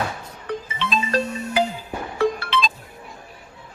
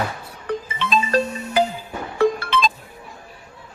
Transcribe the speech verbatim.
(no speech)